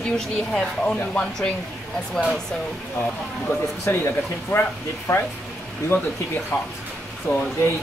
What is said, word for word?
Usually have only yeah. one drink as well, so uh, because especially like a tempura, deep fried, we want to keep it hot, so they